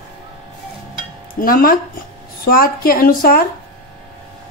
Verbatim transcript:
नमक स्वाद के अनुसार,